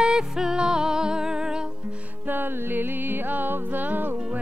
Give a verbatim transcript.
Mayflower, the lily of the